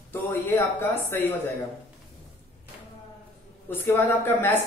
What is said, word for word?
तो ये आपका सही हो जाएगा। उसके बाद आपका मैथ्स